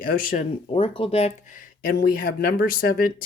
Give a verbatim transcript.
Ocean Oracle deck, and we have number seventeen.